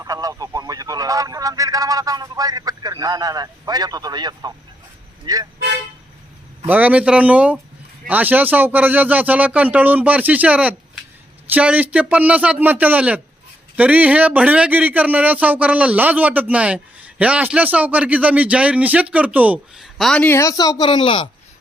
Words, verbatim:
लावतो फोन म्हणजे तुला सलाम दिल का मला सांग तू बाहेर पटकन ना ना ना येतो तुला येतो ये बघा मित्रांनो अशा सावकाराच्या जाचाला कंटाळून बार्शी शहरात चाळीस ते पन्नास आत्महत्या झाल्यात तरी हे भडव्यागिरी करणाऱ्या सावकाराला लाज वाटत नाही। ह्या असल्या सावकारकीचा मी जाहीर निषेध करतो आणि ह्या सावकारांना